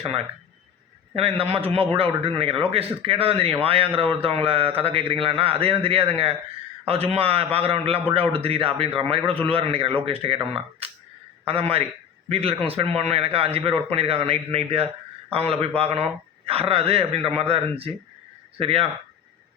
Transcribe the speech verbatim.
சொன்னாங்க. ஏன்னா இந்த அம்மா சும்மா போட்டு விட்டுட்டுன்னு நினைக்கிறேன். லோகேஷ் கேட்டால் தான் தெரியும், வாயாங்கிற ஒருத்தவங்களை கதை கேட்குறீங்களான்னா அது எனக்கு தெரியாதுங்க, அவர் சும்மா பார்க்குறவன்ட்டுலாம் புட்டா விட்டு தெரியுறா அப்படின்ற மாதிரி கூட சொல்லுவார்னு நினைக்கிறேன் லோகேஷ்ட்டு கேட்டோம்னா. அந்த மாதிரி வீட்டில் இருக்கவங்க ஸ்பெண்ட் பண்ணணும். எனக்கு அஞ்சு பேர் ஒர்க் பண்ணியிருக்காங்க நைட்டு நைட்டு அவங்கள போய் பார்க்கணும், யாரா அது அப்படின்ற மாதிரி தான் இருந்துச்சு. சரியா?